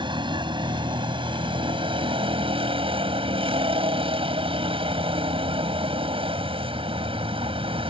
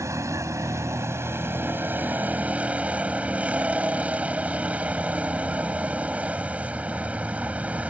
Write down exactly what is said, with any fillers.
(no speech)